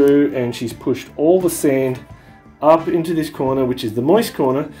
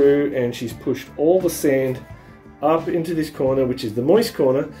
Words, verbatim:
through and she's pushed all the sand up into this corner, which is the moist corner,